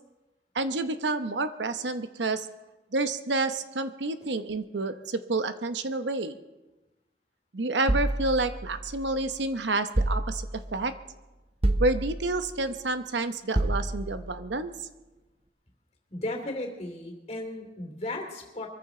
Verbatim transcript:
And you become more present because there's less competing input to pull attention away. Do you ever feel like maximalism has the opposite effect, where details can sometimes get lost in the abundance? Definitely. And that's part